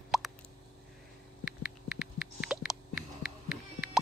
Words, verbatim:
(no speech)